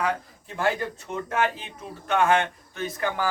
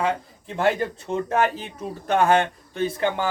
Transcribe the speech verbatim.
कि भाई जब छोटा ई टूटता है तो इसका